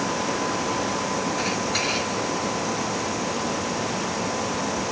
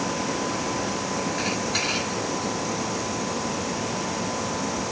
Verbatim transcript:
(no speech)